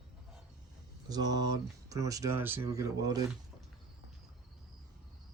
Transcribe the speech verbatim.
It's all pretty much done. I just need to go get it welded.